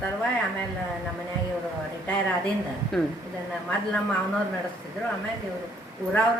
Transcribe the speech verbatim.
ತರುವಾಯ ಆಮೇಲೆ ನಮ್ಮ ಮನ್ಯಾಗ ಇವರು ರಿಟೈರ್ ಆದಿಂದ ಇದನ್ನ ಮೊದ್ಲು ನಮ್ಮ ಮಾವನವ್ರು ನಡೆಸ್ತಿದ್ರು. ಆಮೇಲೆ ಇವರು ಊರವ್ರು